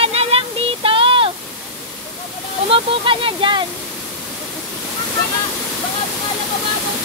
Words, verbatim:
na lang dito. Umupo ka na dyan. Baka, baka